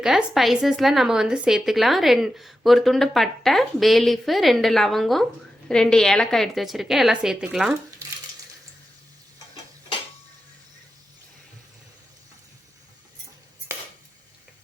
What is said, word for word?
ஸ்பைசஸ்லாம் நம்ம வந்து சேர்த்துக்கலாம். ரெண்டு ஒரு துண்டு பட்டை, பே லீஃபு, ரெண்டு லவங்கம், ரெண்டு ஏலக்காய் எடுத்து வச்சுருக்கேன். எல்லாம் சேர்த்துக்கலாம்.